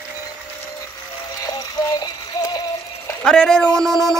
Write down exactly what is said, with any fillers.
अरे अरे no no no